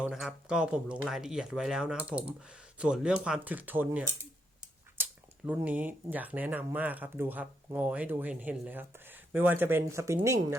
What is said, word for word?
นะครับก็ผมลงรายละเอียดไว้แล้วนะครับผมส่วนเรื่องความถึกทนเนี่ยรุ่นนี้อยากแนะนำมากครับดูครับงอให้ดูเห็นเห็นเลยครับไม่ว่าจะเป็นสปินนิ่งนะ